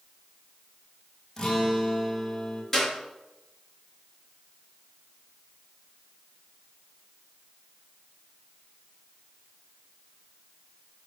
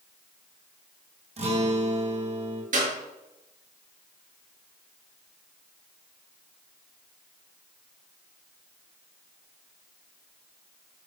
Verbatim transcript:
(no speech)